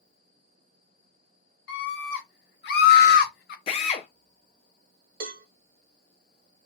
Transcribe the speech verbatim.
(no speech)